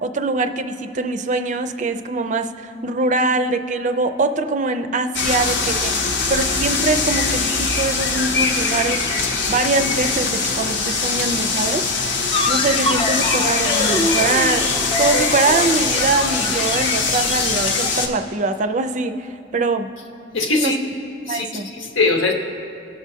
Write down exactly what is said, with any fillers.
otro lugar que visito en mis sueños, que es como más rural, de que luego otro como en Asia, de que, pero siempre como que visito esos mismos lugares varias veces de que cuando estoy soñando, ¿sabes? No sé si sientes como, como si fuera mi vida, mi yo en otras realidades alternativas, algo así, pero Es que no sé sí, sí eso. existe, o sea,